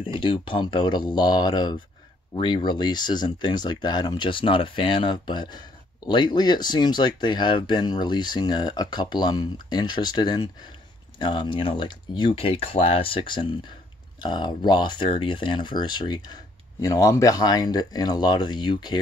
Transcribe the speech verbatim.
They do pump out a lot of re-releases and things like that I'm just not a fan of, but lately it seems like they have been releasing a, a couple I'm interested in. Um, you know, like U K Classics and uh, Raw thirtieth Anniversary. You know, I'm behind in a lot of the U K